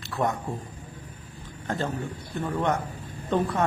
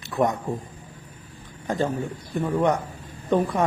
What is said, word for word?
ခွာကိုအဲကြောင့်မလို့ကျွန်တော်တို့ကသုံးခါ